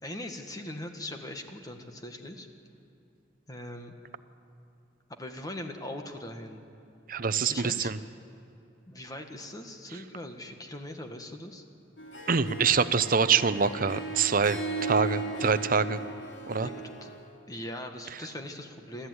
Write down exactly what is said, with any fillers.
Ey, Sizilien hört sich aber echt gut an, tatsächlich. Ähm, aber wir wollen ja mit Auto dahin. Ja, das ist ein bisschen... Wie weit ist das circa? Also wie viele Kilometer, weißt du das? Ich glaube, das dauert schon locker zwei Tage, drei Tage, oder? Ja, das, das wäre nicht das Problem.